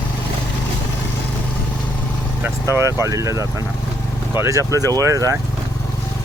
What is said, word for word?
रस्ता बघा कॉलेजला जाताना. कॉलेज आपलं जवळच आहे.